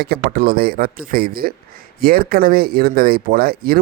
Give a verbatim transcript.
அழைக்கப்பட்டுள்ளதை ரத்து செய்து ஏற்கனவே இருந்ததைப் போல இரு